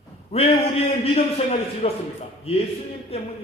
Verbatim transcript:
왜 우리의 믿음 생활이 즐겁습니까? 예수님 때문입니다.